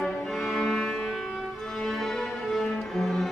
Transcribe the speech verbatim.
(no speech)